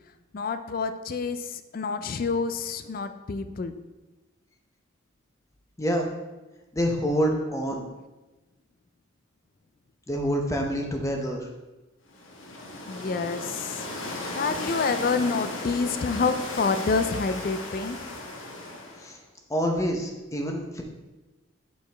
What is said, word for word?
Not watches, not shoes, not people. Yeah, they hold on, they hold family together. Yes. Have you ever noticed how fathers hide their pain? Always, even